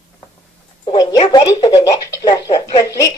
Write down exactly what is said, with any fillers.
When you're ready for the next lesson, press sleep.